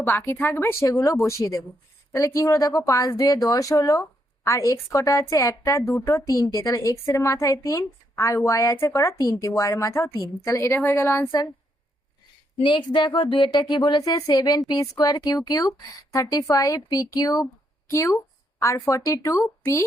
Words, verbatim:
বাকি থাকবে সেগুলো বসিয়ে দেবো। তাহলে কি হলো দেখো, পাঁচ দুয়ে দশ হলো, আর এক্স কটা আছে, একটা দুটো তিনটে, তাহলে এক্স এর মাথায় তিন, আর ওয়াই আছে কটা, তিনটে, ওয়াই এর মাথাও তিন। তাহলে এটা হয়ে গেল আনসার। নেক্সট দেখো দুয়েরটা কি বলেছে, seven P square Q cube, thirty five P cube Q, আর ফর্টি টু পি